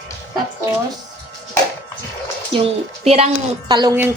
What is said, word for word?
Tapos, yung tirang talong yung